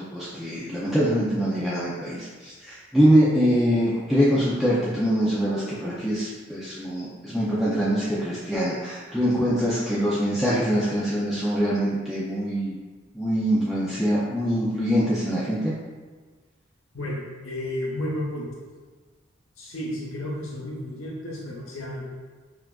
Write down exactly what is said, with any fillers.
pues que lamentablemente no han llegado a mi país. Dime, eh, quería consultarte, tú me mencionabas que para ti es, es, un- es muy importante la música cristiana. ¿Tú encuentras que los mensajes de las canciones son realmente muy, muy, influencia, muy influyentes en la gente? Bueno, eh, muy buen punto. Sí, sí creo que son influyentes, pero hacia algo.